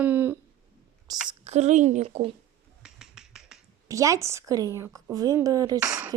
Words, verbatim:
Скриньку. П'ять скриньок. Вибери скриньку.